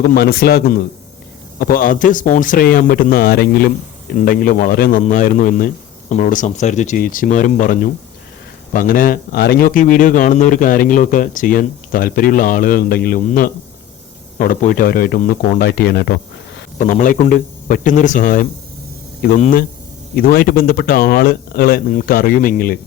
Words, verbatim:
മനസ്സിലാക്കുന്നത്. അപ്പോൾ അത് സ്പോൺസർ ചെയ്യാൻ പറ്റുന്ന ആരെങ്കിലും ഉണ്ടെങ്കിൽ വളരെ നന്നായിരുന്നു എന്ന് നമ്മളോട് സംസാരിച്ച ചേച്ചിമാരും പറഞ്ഞു. അപ്പം അങ്ങനെ ആരെങ്കിലുമൊക്കെ ഈ വീഡിയോ കാണുന്നവർക്ക് ആരെങ്കിലുമൊക്കെ ചെയ്യാൻ താല്പര്യമുള്ള ആളുകളുണ്ടെങ്കിൽ ഒന്ന് അവിടെ പോയിട്ട് അവരുമായിട്ട് ഒന്ന് കോൺടാക്ട് ചെയ്യണം കേട്ടോ. അപ്പോൾ നമ്മളെക്കൊണ്ട് പറ്റുന്നൊരു സഹായം ഇതൊന്ന് ഇതുമായിട്ട് ബന്ധപ്പെട്ട ആളുകളെ നിങ്ങൾക്ക് അറിയുമെങ്കിൽ